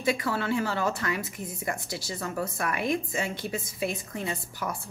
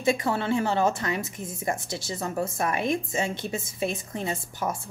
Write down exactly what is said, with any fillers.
the cone on him at all times because he's got stitches on both sides, and keep his face clean as possible.